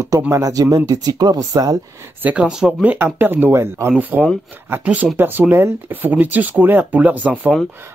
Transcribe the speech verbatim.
top management de ce club salle s'est transformé en Père Noël en offrant à tout son personnel fournitures scolaires pour leurs enfants